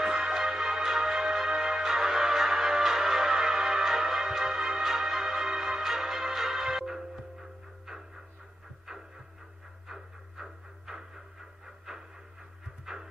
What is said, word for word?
(no speech)